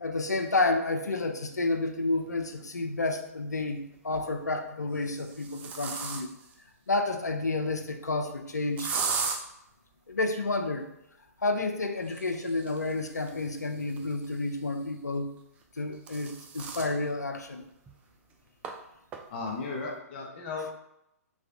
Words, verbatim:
At the same time, I feel that sustainability movements succeed best when they offer practical ways for people to contribute, not just idealistic calls for change. It makes me wonder, how do you think education and awareness campaigns can be improved to reach more people to uh, inspire real action? Um, you're, right. Yeah, you know,